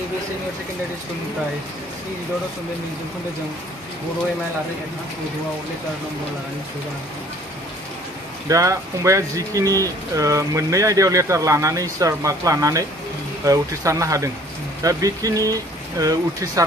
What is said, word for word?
Senior secondary school guys, si doro sunde nizam sunde jam, boro email ada kan? Dua oleh karena bolanya sudah. Da फंबाया जिखिनि मोननै आयदायाव letter लानानै star mark लानानै उथ्रिसारनो हादों दा बेखिनि उथ्रिसार